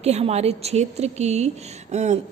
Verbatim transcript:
कि हमारे क्षेत्र की